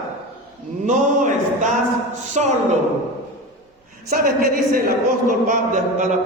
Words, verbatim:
No estás solo. ¿Sabes qué dice el apóstol Pablo?